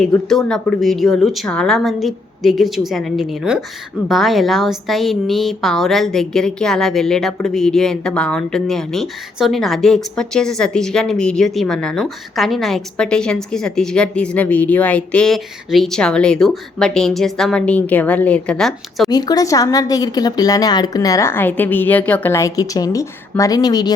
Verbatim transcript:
ఎగురుతూ ఉన్నప్పుడు వీడియోలు చాలామంది దగ్గర చూశానండి నేను. బా ఎలా వస్తాయి ఇన్ని పావురాల దగ్గరికి అలా వెళ్ళేటప్పుడు వీడియో ఎంత బాగుంటుంది అని. సో నేను అదే ఎక్స్పెక్ట్ చేసి సతీష్ గారిని వీడియో తీయమన్నాను. కానీ నా ఎక్స్పెక్టేషన్స్కి సతీష్ గారు తీసిన వీడియో అయితే రీచ్ అవ్వలేదు. బట్ ఏం చేస్తామండి, ఇంకెవరు లేరు కదా. సో మీరు కూడా చార్మినార్ దగ్గరికి వెళ్ళినప్పుడు ఇలానే ఆడుకున్నారా? అయితే వీడియోకి ఒక లైక్ ఇచ్చేయండి. మరిన్ని వీడియో